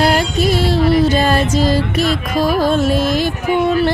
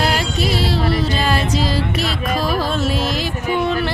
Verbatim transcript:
के उराज के खोले पुन